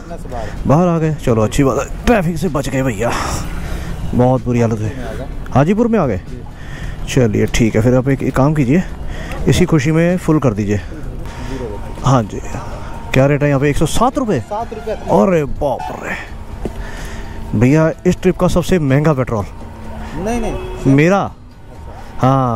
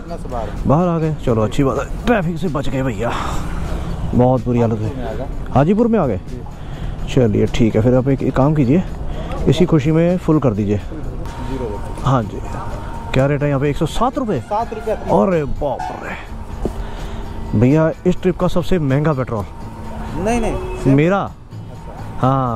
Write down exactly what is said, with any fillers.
बाहर आ गए, चलो अच्छी बात है, ट्रैफिक से बच गए भैया, बहुत बुरी हालत है। हाजीपुर में आ गए, चलिए ठीक है, फिर आप एक, एक काम कीजिए, इसी खुशी में फुल कर दीजिए। हाँ जी, क्या रेट है यहाँ पे? एक सौ सात रुपये। सात रुपये और बाप रे भैया, इस ट्रिप का सबसे महंगा पेट्रोल। नहीं नहीं मेरा, हाँ